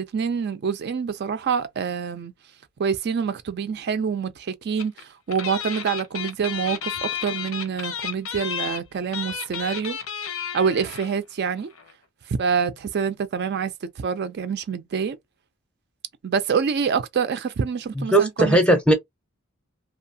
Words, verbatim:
الاتنين جزئين بصراحة آم، كويسين ومكتوبين حلو ومضحكين، ومعتمد على كوميديا المواقف اكتر من آه، كوميديا الكلام والسيناريو او الافيهات يعني. فتحس ان انت تمام عايز تتفرج يعني مش متضايق. بس قولي ايه اكتر اخر فيلم شفته مثلا شفت كوميدي؟ حتت